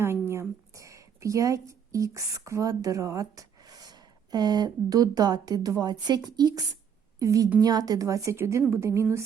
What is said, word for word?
п'ять х квадрат додати двадцять х, відняти двадцять один буде мінус